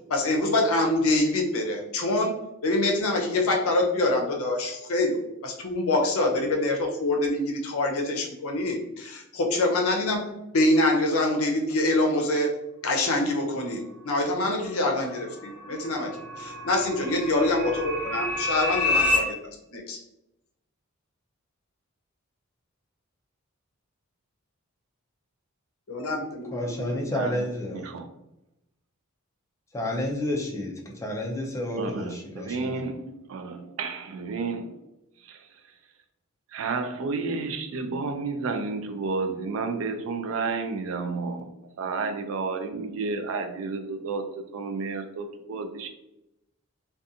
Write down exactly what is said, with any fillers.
پس امروز باید عمو دیوید بره، چون ببین مهدی نمکی یه فکت برات بیارم داداش، خیلی پس تو اون باکسا داری به مهرداد خورده میگیری تارگتش میکنی. خب چرا من ندیدم بین علیرضا و عمو دیوید دیگه اعلام موضع قشنگی بکنی؟ نهایتا منو که گردن گرفتی مهدی نمکی. نسیم جان یه دیالوگ هم با تو بکنم، شهروند به من تارگت نزن. نکس. کاشانی چالنج میخوام. چالنج داشتید، چالنج سوم داشتید. ببین آره ببین حرفای اشتباه میزنین تو بازی، من بهتون رأی میدم. و مثلا علی بهاری میگه علیرضا دادستان و مهرداد تو بازیش